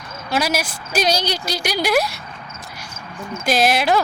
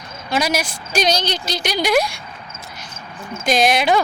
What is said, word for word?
അവിടെ നെക്സ്റ്റ് മീൻ കിട്ടിയിട്ടുണ്ട് തേടോ